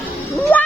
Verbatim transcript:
Wow!